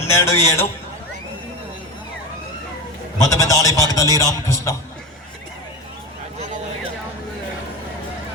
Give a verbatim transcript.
ಹನ್ನೆರಡು ಏಳು ಮತ್ತೊಮ್ಮೆ ದಾಳಿ ಭಾಗದಲ್ಲಿ ರಾಮಕೃಷ್ಣ